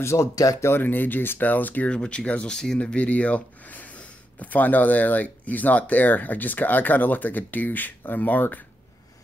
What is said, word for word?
He's all decked out in A J Styles gears, which you guys will see in the video. To find out that like he's not there, I just I kind of looked like a douche. I'm Mark.